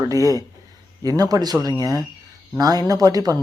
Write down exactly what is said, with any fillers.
அப்படியே என்ன பாட்டி சொல்கிறீங்க? நான் என்ன பாட்டி பண்ண